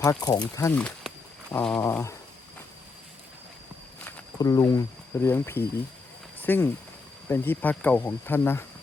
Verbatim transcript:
พักของท่านคุณลุงเลี้ยงผีซึ่งเป็นที่พักเก่าของท่านนะ